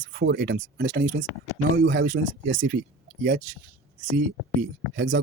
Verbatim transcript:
four atoms. Understanding, students? Now you have, students, S C P, H C P, hexagon